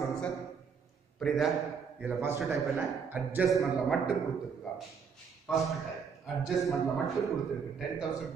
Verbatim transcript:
Sir புரியுதா? இதுல first type என்ன? அட்ஜஸ்ட்மெண்ட்ல மட்டும் கொடுத்துருக்கா. ஃபர்ஸ்ட் டைப் அட்ஜஸ்ட்மெண்ட்ல மட்டும் கொடுத்துருக்கு. ten thousand